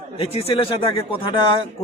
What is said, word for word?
এই চিসেলের সাথে আগে কথাটা